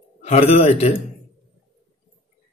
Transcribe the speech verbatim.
അടുത്തതായിട്ട്